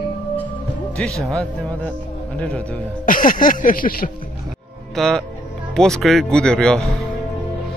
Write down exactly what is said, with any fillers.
这什么他妈的，俺这这都有。他 post credit good area.